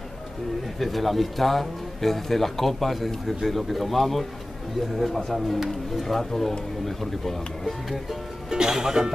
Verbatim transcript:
Es desde la amistad, es desde las copas, es desde lo que tomamos y es desde pasar un, un rato lo, lo mejor que podamos. Así que vamos a cantar.